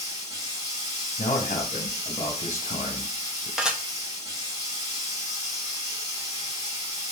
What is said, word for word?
Now it happened about this time